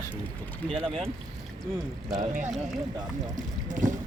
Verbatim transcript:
Hindi alam yun? Hmm. Dami. Dami, oh.